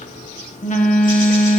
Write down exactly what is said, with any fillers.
Mm.